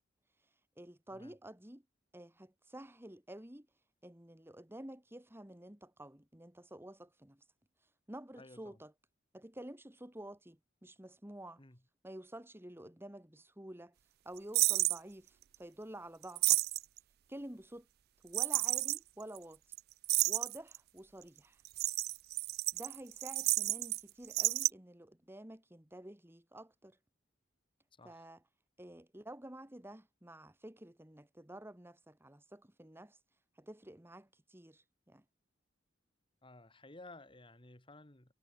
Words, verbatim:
تمام. الطريقة دي آآ هتسهّل أوي إن اللي قدّامك يفهم إن أنت قوي، إن أنت ص واثق في نَفْسك. نبرة أيوه طبعًا. صوتك، ما تتكلّمش بصوت واطي، مش مسموع، إمم. ما يوصلش للي قدّامك بسهولة أو يوصل ضعيف فيدُل على ضعفك. اتكلّم بصوت ولا عالي ولا واطي، واضح وصريح. ده هيساعد كمان كتير أوي إن اللي قدّامك ينتبه ليك أكتر. ف صح. آآ لو جمعت ده مع فكرة إنك تدرّب نَفْسك على الثقة في النَفْس، هتفرق معاك كتير يعني. آه، حقيقة يعني فعلًا